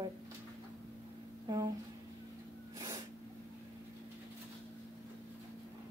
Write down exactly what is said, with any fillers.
No.